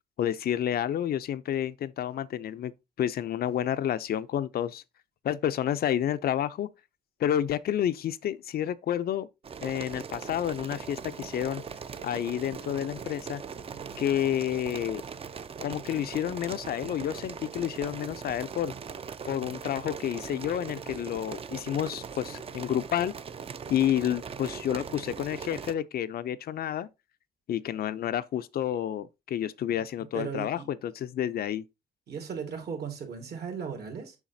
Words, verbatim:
o decirle algo. Yo siempre he intentado mantenerme pues en una buena relación con todas las personas ahí en el trabajo, pero ya que lo dijiste, sí recuerdo eh, en el pasado, en una fiesta que hicieron ahí dentro de la empresa, que como que lo hicieron menos a él, o yo sentí que lo hicieron menos a él por, por un trabajo que hice yo en el que lo hicimos pues en grupal y pues yo lo acusé con el jefe de que él no había hecho nada y que no, no era justo que yo estuviera haciendo todo el Pero, ¿y, trabajo, y, entonces desde ahí, y eso le trajo consecuencias a él laborales?